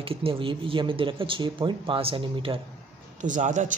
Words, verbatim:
कितने हुई, ये हमें दे रखा है छः पॉइंट पाँच सेंटीमीटर। तो ज़्यादा